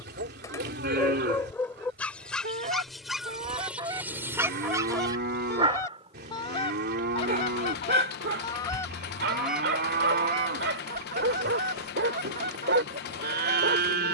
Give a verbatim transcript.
(no speech)